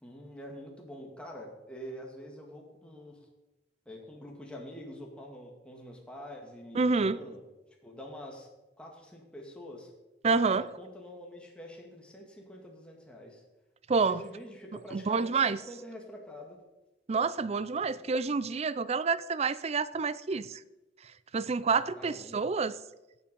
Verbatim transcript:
Hum, é muito bom. Cara, é, às vezes eu vou com, é, com um grupo de amigos ou com, com os meus pais e minha Uhum. irmã, tipo, dá umas quatro, cinco pessoas, é, a Aham. conta normalmente fecha entre cento e cinquenta e duzentos reais. Tipo, você Pô, divide, fica bom praticamente demais. cinquenta reais para cada. Nossa, é bom demais. Porque hoje em dia, qualquer lugar que você vai, você gasta mais que isso. Tipo assim, quatro Ah, sim. pessoas.